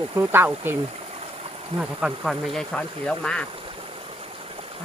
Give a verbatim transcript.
คือเต่ากินเมื่อแต่ก่อนๆไม่ยายช้อนขี่ลงมา